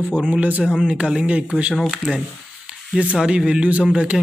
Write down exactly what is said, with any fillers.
फॉर्मूले से हम निकालेंगे इक्वेशन ऑफ प्लेन। ये सारी वैल्यूज़ हम रखेंगे।